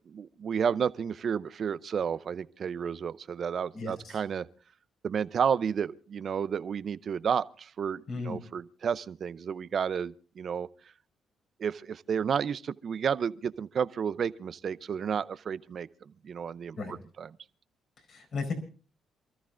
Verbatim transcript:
we have nothing to fear but fear itself. I think Teddy Roosevelt said that. That was, that's Yes. kind of the mentality that you know that we need to adopt for you know Mm, for testing things that we got to you know if if they're not used to we got to get them comfortable with making mistakes so they're not afraid to make them you know in the right. important times. And I think